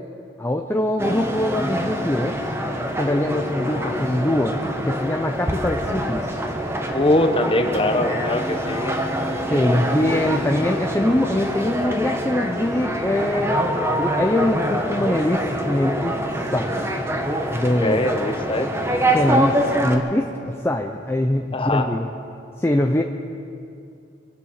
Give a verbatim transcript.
a otro grupo al principio, en realidad no es un grupo, es un dúo, que se llama Capital Cities. Uh, también, claro, claro que sí. Sí, bien, también es el mismo, en este mismo viaje aquí, eh, hay un como en el East, en el East Side. De, en el East Side, ahí, sí, los vi.